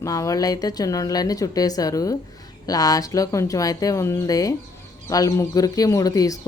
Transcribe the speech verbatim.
మా వాళ్ళు అయితే చున్నుండలన్నీ చుట్టేశారు. లాస్ట్లో కొంచెం అయితే ఉంది. వాళ్ళు ముగ్గురికి మూడు తీసుకు